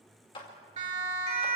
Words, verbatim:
(no speech)